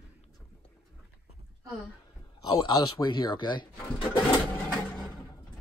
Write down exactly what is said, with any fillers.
Uh. I'll, I'll just wait here, okay?